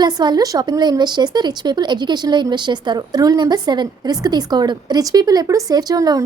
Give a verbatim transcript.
Class వాళ్ళు షాపింగ్లో invest చేస్తే రిచ్ పీపుల్ ఎడ్యుకేషన్లో ఇన్వెస్ట్ చేస్తారు. రూల్ నెంబర్ సెవెన్, రిస్క్ తీసుకోవడం. రిచ్ పీపుల్ ఎప్పుడు సేఫ్ జోన్లో